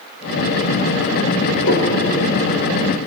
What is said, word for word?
(no speech)